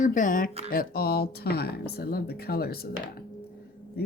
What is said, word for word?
Back at all times. I love the colors of that.